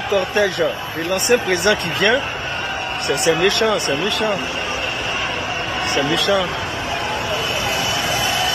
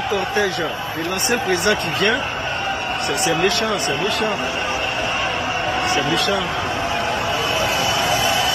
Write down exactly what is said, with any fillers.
Cortège de l'ancien président qui vient, c'est méchant, c'est méchant, c'est méchant.